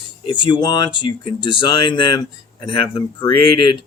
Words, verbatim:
If you want, you can design them and have them created